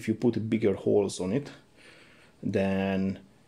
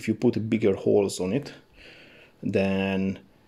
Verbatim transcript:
if you put bigger holes on it, then